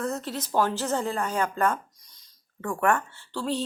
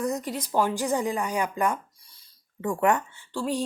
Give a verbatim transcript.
किती स्पॉन्जी झालेला आहे आपला ढोकळा. तुम्ही